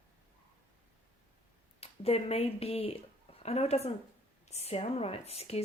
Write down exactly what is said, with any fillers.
there may be, I know it doesn't sound right, excuse